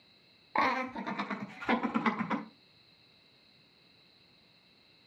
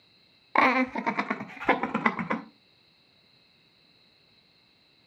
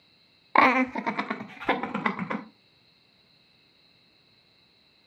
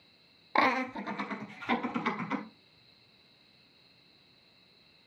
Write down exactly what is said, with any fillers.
(no speech)